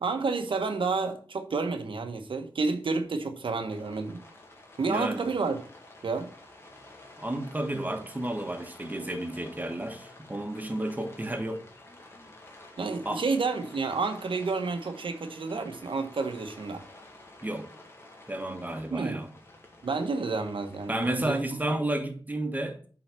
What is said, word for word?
Ankara'yı seven daha çok görmedim ya niyeyse. Gelip görüp de çok seven de görmedim. Bir Yani Anıtkabir var ya. Anıtkabir var, Tunalı var işte gezebilecek yerler. Onun dışında çok bir yer yok. Yani Ah, şey der misin yani Ankara'yı görmeyen çok şey kaçırdı der misin Anıtkabir dışında? yok. Demem galiba ya. Hmm. Bence de denmez yani. Ben mesela İstanbul'a gittiğimde